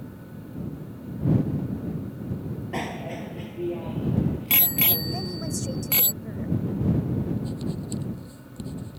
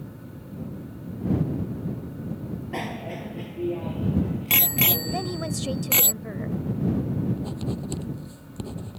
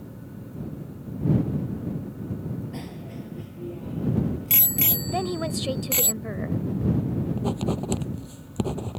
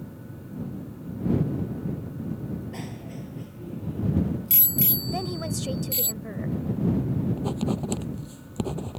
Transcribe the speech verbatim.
Then he went straight to the emperor.